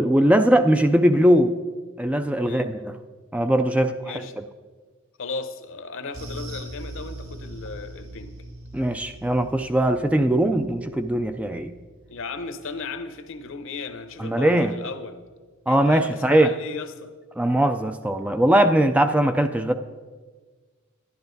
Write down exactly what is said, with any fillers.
والازرق مش البيبي بلو، الازرق الغامق ده انا برضو شايفه وحش ده. خلاص انا هاخد الازرق الغامق ده وانت خد ال- البينك. ماشي يلا نخش بقى الفيتنج روم ونشوف الدنيا فيها ايه. يا عم استنى يا عم، فيتنج روم ايه؟ انا هنشوف امال البلكونه ايه؟ الاول. اه انت ماشي بتحاسبني على صحيح. ايه يا اسطى؟ لا مؤاخذة يا اسطى، والله والله يا ابني انت عارف انا ما اكلتش غدا.